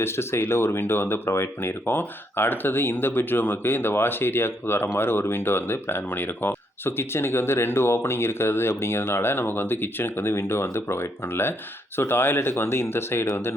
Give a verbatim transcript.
West சைடில் ஒரு window வந்து ப்ரொவைட் பண்ணியிருக்கோம். அடுத்தது இந்த பெட்ரூமுக்கு இந்த வாஷ் ஏரியாவுக்கு வர மாதிரி ஒரு விண்டோ வந்து பிளான் பண்ணியிருக்கோம். ஸோ கிச்சனுக்கு வந்து ரெண்டு ஓப்பனிங் இருக்கிறது அப்படிங்கிறதுனால நமக்கு வந்து கிச்சனுக்கு வந்து விண்டோ வந்து ப்ரொவைட் பண்ணல. ஸோ டாய்லெட்டுக்கு வந்து இந்த சைடு வந்து